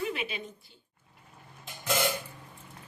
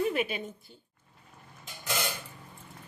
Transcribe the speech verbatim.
আমি বেটে নিচ্ছি।